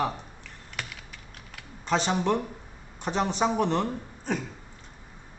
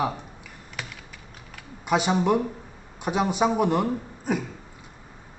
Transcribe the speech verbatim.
다시 한번 가장 싼 거는